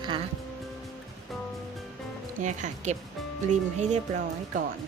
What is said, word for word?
ค่ะเนี่ยค่ะเก็บริมให้เรียบร้อยก่อน